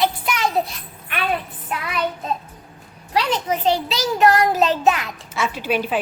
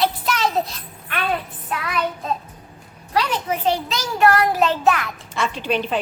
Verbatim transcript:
excited and excited when it will say ding dong like that. After twenty-five